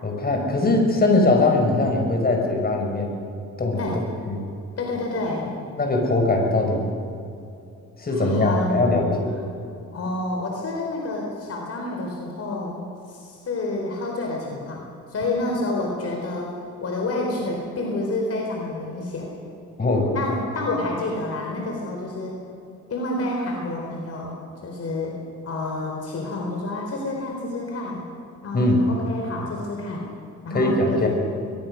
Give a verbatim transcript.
我看，可是生的小章鱼好像也会在嘴巴里面动来动去。对对对对。那个口感到底是怎么样的？还要了解。哦，我吃那个小章鱼的时候是喝醉的情况，所以那时候我觉得我的味觉并不是非常的明显。哦。但但我还记得啦，那个时候就是因为被韩国朋友就是呃起哄，就说啊吃吃看吃吃看，然后 OK 好吃吃看，可以讲讲。